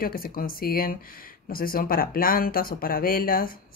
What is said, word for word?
que se consiguen, no sé si son para plantas o para velas,